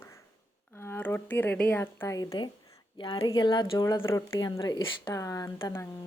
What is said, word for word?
ರೊಟ್ಟಿ ರೆಡಿ ಆಗ್ತಾ ಇದೆ. ಯಾರಿಗೆಲ್ಲ ಜೋಳದ ರೊಟ್ಟಿ ಅಂದರೆ ಇಷ್ಟ ಅಂತ ನಂಗೆ